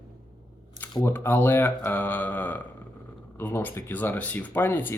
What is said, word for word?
От, але, е, знову ж таки, зараз всі в паніці.